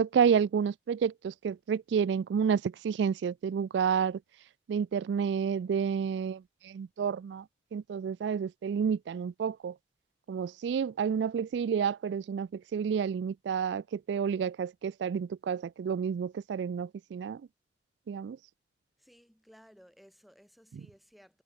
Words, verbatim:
que hay algunos proyectos que requieren como unas exigencias de lugar, de internet, de entorno, que entonces a veces te limitan un poco. Como sí, hay una flexibilidad, pero es una flexibilidad limitada que te obliga casi que a estar en tu casa, que es lo mismo que estar en una oficina, digamos. Sí, claro, eso, eso sí es cierto.